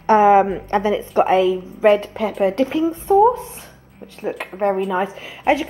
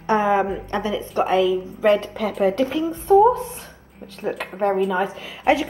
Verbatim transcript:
Um, and then it's got a red pepper dipping sauce, which look very nice. As you